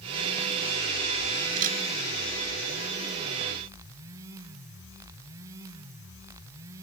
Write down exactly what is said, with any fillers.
(no speech)